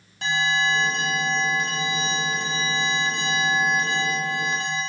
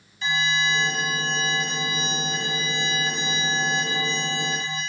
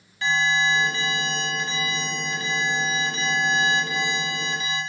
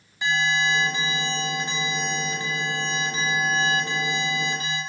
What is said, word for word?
(no speech)